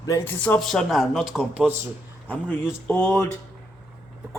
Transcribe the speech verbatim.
But it is optional, not compulsory. I'm going to use old